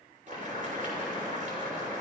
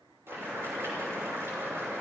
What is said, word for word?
(no speech)